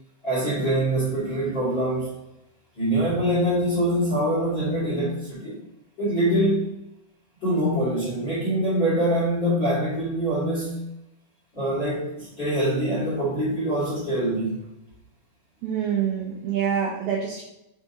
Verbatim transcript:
acid rain, respiratory problems. Renewable energy sources, however, generate electricity with little to no pollution, making them better, and the planet will be always uh, like stay healthy, and the public will also stay healthy. Hmm. Yeah, that is